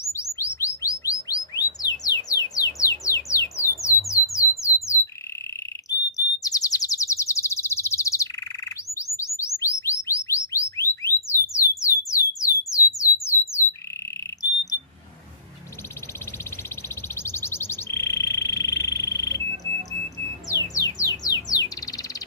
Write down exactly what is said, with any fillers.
(no speech)